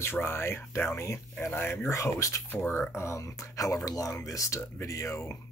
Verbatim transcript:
Is Rye Downey, and I am your host for um, however long this video